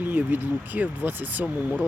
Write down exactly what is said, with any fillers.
Від Луки в двадцять сьомому році